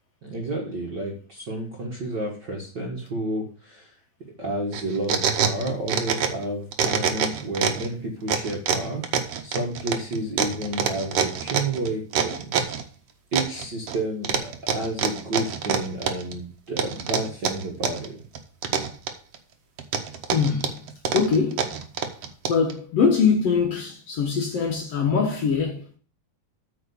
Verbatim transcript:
Exactly. Like some countries have presidents who has a lot of power, others have time where many people share power. Some places even have a king or a queen. Each system has a good thing and uh, bad things about it. Okay, but don't you think some systems are more fair?